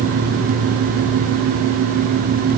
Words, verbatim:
(no speech)